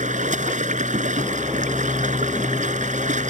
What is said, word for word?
(no speech)